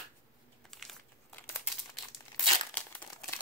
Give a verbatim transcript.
(no speech)